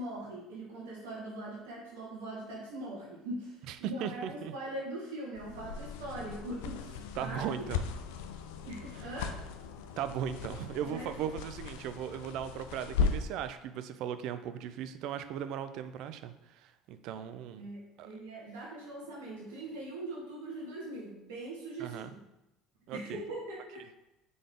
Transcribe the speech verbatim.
morre. Ele conta a história do Vlad Tepes, logo o Vlad Tepes morre. Não é um spoiler do filme, é um fato histórico. Tá bom, então. Hã? Tá bom, então. Eu vou, vou fazer o seguinte, eu vou, eu vou dar uma procurada aqui e ver se eu acho, que você falou que é um pouco difícil, então eu acho que eu vou demorar um tempo pra achar. Então... É, ele é data de lançamento, trinta e um de outubro de dois mil. Bem sugestivo. Aham. Ok, ok.